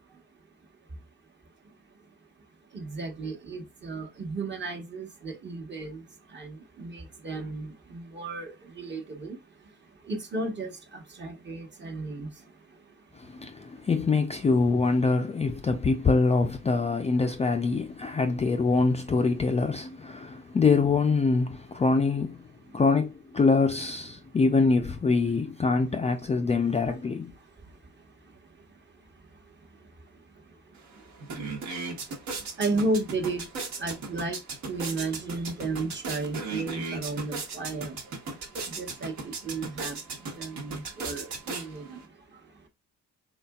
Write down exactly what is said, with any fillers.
Exactly, it uh, humanizes the events and makes them more relatable. It's not just abstract dates and names. It makes you wonder if the people of the Indus Valley had their own storytellers, their own chroni- chroniclers, even if we can't access them directly. I hope they did. I'd like to imagine them sharing stories around the fire, just like people have done for millennia.